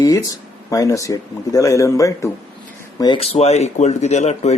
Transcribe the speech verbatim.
Is minus eight, मग किती आला इलेव्हन बाय टू. मग एक्स वाय इक्वल टू किती आला ट्वेल्व